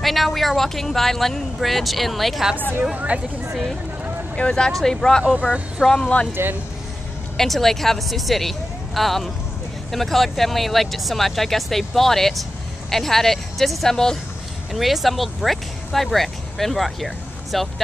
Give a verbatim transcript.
Right now we are walking by London Bridge in Lake Havasu. As you can see, it was actually brought over from London into Lake Havasu City. Um, the McCulloch family liked it so much, I guess they bought it and had it disassembled and reassembled brick by brick and brought here. So